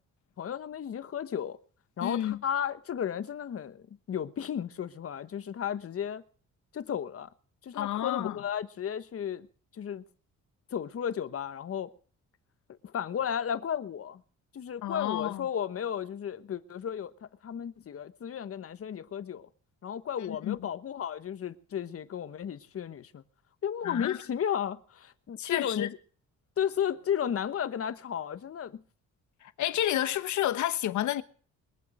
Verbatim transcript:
朋友他们一起喝酒，然后嗯他这个人真的很有病，说实话，就是他直接就走了，就是他喝都不喝，啊他直接去就是走出了酒吧，然后反过来来怪我，就是怪我说哦，我没有，就是比如说有他他们几个自愿跟男生一起喝酒，然后怪我没有嗯嗯保护好，就是这些跟我们一起去的女生，就莫名啊，其妙，嗯这种你确实。对，所以这种难怪要跟他吵，真的。哎，这里头是不是有他喜欢的女？